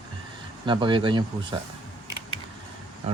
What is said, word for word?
Napakita niyo pusa.